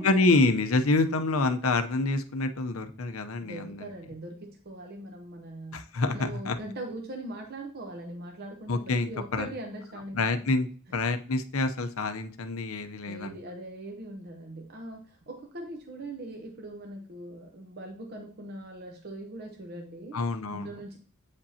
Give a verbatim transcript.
కానీ నిజ జీవితంలో అంత అర్థం చేసుకునేటోళ్ళు దొరకరు గదండీ అందరికి. దొరకరండి. దొరికిచ్చుకోవాలి. మనం మన మనము గంట కూర్చొని మాట్లాడుకోవాలండి. మాట్లాడుకుంటే ఓకే. ప్రతి ఇంక ప్ర ఒక్కటి అండర్‌స్టాండింగ్ ప్రయత్నిం ప్రయత్నిస్తే అసలు సాధించంది ఏది ఏది లేదంటారు. అదేది ఉండదండి. ఆ! ఒక్కొక్కరిని చూడండి ఇప్పుడు మనకు బల్బు కనుక్కున్న వాళ్ళ స్టోరీ గూడా చూడండి. ఇంట్లో అవునవును. నుంచి